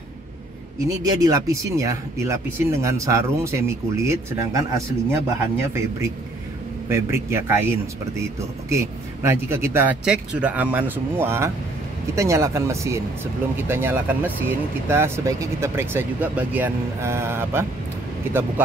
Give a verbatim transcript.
Ini dia dilapisin ya, dilapisin dengan sarung semi kulit, sedangkan aslinya bahannya fabric. Fabric ya, kain seperti itu. Oke. Nah, jika kita cek sudah aman semua, kita nyalakan mesin. Sebelum kita nyalakan mesin, kita sebaiknya kita periksa juga bagian uh, apa? Kita buka